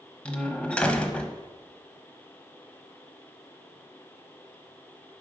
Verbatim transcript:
(no speech)